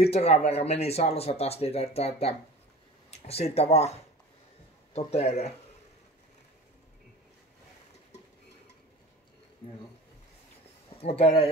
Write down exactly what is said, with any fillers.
litran verran meni salsat asti, että, että siitä vaan totelee. Joo. Totelee.